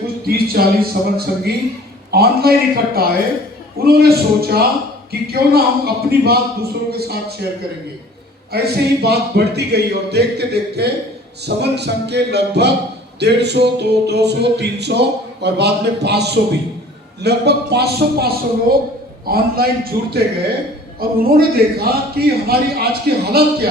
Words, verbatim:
कुछ तीस चालीस सबक संगी ऑनलाइन इकट्ठा है। उन्होंने सोचा कि क्यों ना हम अपनी बात दूसरों के साथ शेयर करेंगे। ऐसे ही बात बढ़ती गई और देखते देखते सबक संघ के लगभग डेढ़ सौ दो दो सौ तीन सौ और बाद में पाँच सौ भी लगभग पाँच सौ पाँच सौ लोग ऑनलाइन जुड़ते गए और उन्होंने देखा कि हमारी आज की हालत क्या